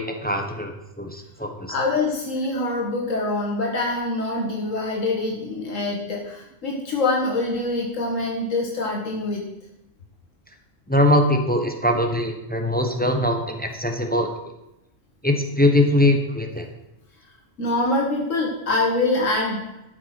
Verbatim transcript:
a cathedral for, for I will preservation. see her book around, but I have not divided it yet. Which one would you recommend starting with? Normal People is probably her most well known and accessible. It's beautifully written. Normal people, I will add